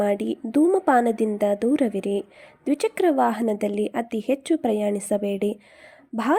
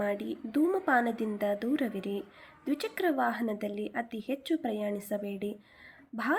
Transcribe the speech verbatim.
ಮಾಡಿ ಧೂಮಪಾನದಿಂದ ದೂರವಿರಿ. ದ್ವಿಚಕ್ರ ವಾಹನದಲ್ಲಿ ಅತಿ ಹೆಚ್ಚು ಪ್ರಯಾಣಿಸಬೇಡಿ.